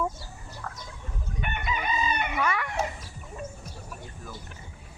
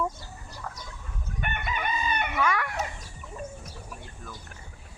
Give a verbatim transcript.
Ha?